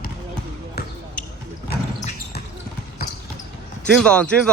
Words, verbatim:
金总，金总。